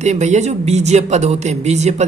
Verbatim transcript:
भैया जो बीजीय पद होते हैं, बीजीय पद